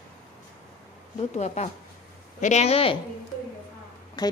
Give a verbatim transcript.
รู้ตัวเปล่าไข่แดงเอ้ย